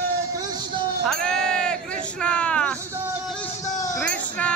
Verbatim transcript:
Hare Krishna.